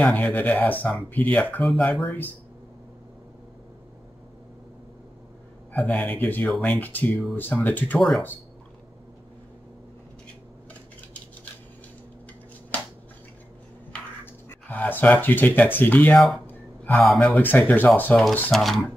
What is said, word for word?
down here that it has some P D F code libraries. And then it gives you a link to some of the tutorials. Uh, so after you take that C D out, um, it looks like there's also some